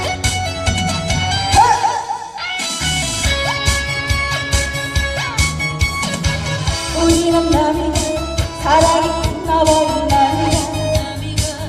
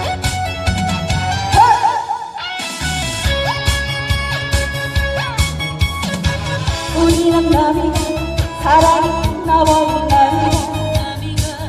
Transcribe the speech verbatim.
우리는 나비가 사랑이 나와